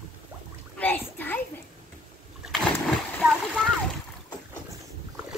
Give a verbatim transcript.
Let's dive it. That was a dive.